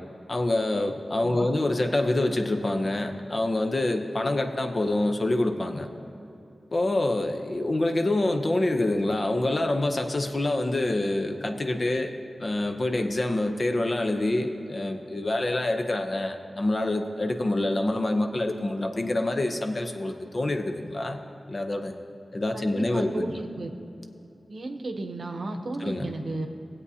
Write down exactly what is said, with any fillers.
அவங்க அவங்க வந்து ஒரு செட் ஆஃப் இது வச்சுட்டுருப்பாங்க. அவங்க வந்து பணம் கட்டினா போதும் சொல்லிக் குடுப்பாங்க. இப்போ உங்களுக்கு எதுவும் தோணியிருக்குதுங்களா? அவங்கலாம் ரொம்ப சக்சஸ்ஃபுல்லா வந்து கத்துக்கிட்டு, அ போயிட்டு எக்ஸாம் தேர்வெல்லாம் எழுதி, அ வேலையெல்லாம் எடுக்குறாங்க. நம்மளால எடுக்க முடியல. நம்மள மாரி மக்கள் எடுக்க முடியல. அப்படிங்கிற மாரி சம்டைம்ஸ் உங்களுக்கு தோணியிருக்குதுங்களா? இல்ல அதோட ஏதாச்சும் நினைவு கண்டிப்பா இருக்குதுங்களா? தோணியிருக்கு. ஏன்னு கேட்டீங்கன்னா, சொல்லுங்க. தோணியிருக்கு எனக்கு.